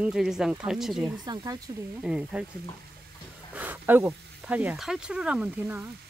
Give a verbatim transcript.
광주일상 탈출이야. 광주일상 탈출이에요? 네, 탈출. 아이고, 팔이야. 탈출을 하면 되나?